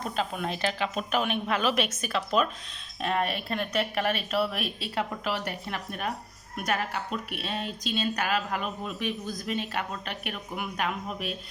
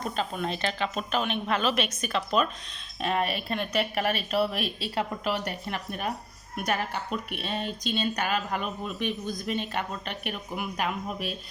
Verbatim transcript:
কাপড় টাপড় না, এটার কাপড়টা অনেক ভালো, বেক্সি কাপড়। এখানে তো এক কালার, এটাও এই কাপড়টাও দেখেন আপনারা, যারা কাপড় চিনেন তারা ভালো বুঝবেন এই কাপড়টা কীরকম দাম হবে।